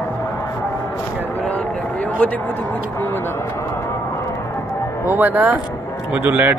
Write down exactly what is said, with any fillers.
वो देख वो देख वो देख वो बना वो बना वो जो लाइट